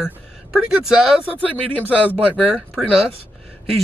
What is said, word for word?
Pretty good size. I'd say medium-sized black bear. Pretty nice.